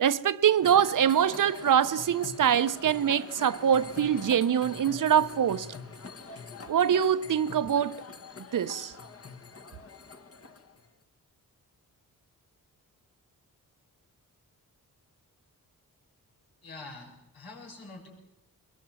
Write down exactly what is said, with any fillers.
Respecting those emotional processing styles can make support feel genuine instead of forced. What do you think about this? Yeah, I have also noticed.